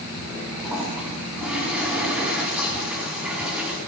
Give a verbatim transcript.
(no speech)